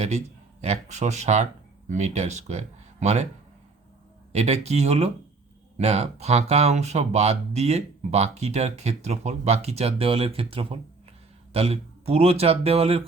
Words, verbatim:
That is একশো ষাট metre square. মানে এটা কি হলো না, ফাঁকা অংশ বাদ দিয়ে বাকিটার ক্ষেত্রফল, বাকি চার দেওয়ালের ক্ষেত্রফল। তাহলে পুরো চার দেওয়ালের